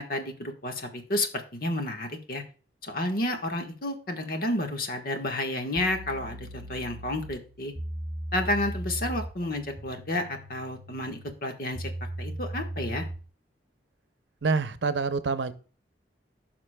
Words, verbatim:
Tadi grup WhatsApp itu sepertinya menarik ya. Soalnya orang itu kadang-kadang baru sadar bahayanya kalau ada contoh yang konkret sih. Tantangan terbesar waktu mengajak keluarga atau teman ikut pelatihan cek fakta itu apa ya? Nah, tantangan utamanya